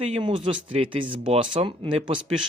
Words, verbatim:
йому зустрітись з босом, не поспішай.